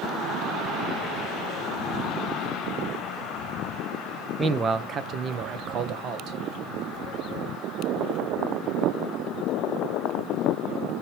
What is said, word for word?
Meanwhile, Captain Nemo had called a halt.